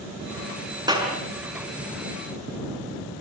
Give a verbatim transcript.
(no speech)